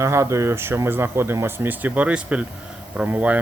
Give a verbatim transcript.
Нагадую, що ми знаходимося в місті Бориспіль, промиваємо